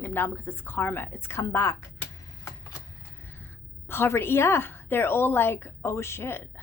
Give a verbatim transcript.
them down because it's karma. It's come back. Poverty. Yeah. They're all like, oh shit.